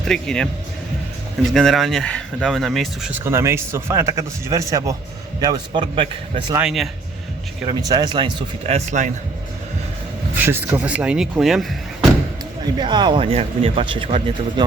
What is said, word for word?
tryki, nie? Więc generalnie wydały na miejscu, wszystko na miejscu. Fajna taka dosyć wersja, bo biały sportback w S-Line, czy kierownica S-Line, sufit S-Line. Wszystko w S-Line'iku, nie? No i biała, nie? Jakby nie patrzeć, ładnie to wygląda.